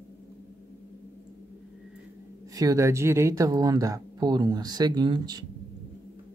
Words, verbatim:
Fio da direita vou andar por uma seguinte.